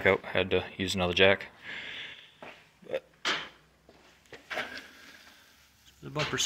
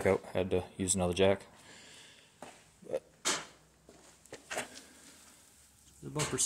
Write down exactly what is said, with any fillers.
Oh, had to use another jack. But the bumper